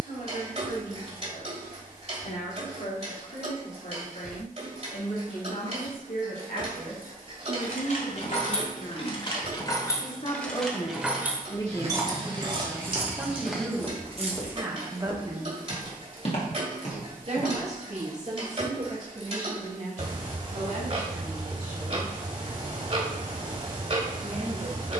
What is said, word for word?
However, for me, an hour's approach of criticism for the frame, and with the indomitable spirit of activists, he continued to be nine. He stopped opening it and began to asking something moved in the path above him. There must be some simple explanation of natural poetic language.